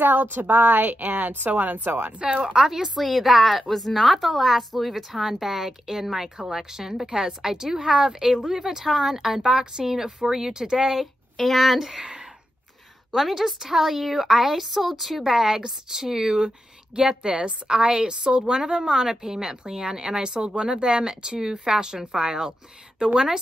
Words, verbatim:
sell, to buy, and so on and so on. So obviously that was not the last Louis Vuitton bag in my collection, because I do have a Louis Vuitton unboxing for you today. And let me just tell you, I sold two bags to get this. I sold one of them on a payment plan, and I sold one of them to Fashionphile. The one I